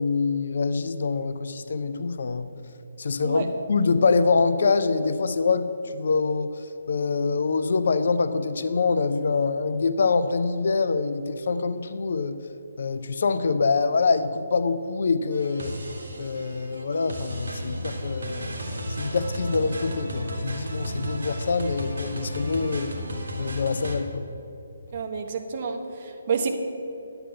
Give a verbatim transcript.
ils réagissent dans leur écosystème et tout. Enfin, ce serait vraiment Ouais. cool de ne pas les voir en cage. Et des fois, c'est vrai que tu vas au, euh, au zoo, par exemple, à côté de chez moi, on a vu un, un guépard en plein hiver. euh, Il était fin comme tout. euh, euh, tu sens que bah, voilà, il court pas beaucoup et que euh, voilà, enfin, c'est hyper, euh, c'est hyper triste d'un autre côté, quoi. Tu te dis, bon, c'est beau de voir ça, mais bon, il serait mieux euh, dans la savane, quoi. Ah, mais exactement. Bah, c'est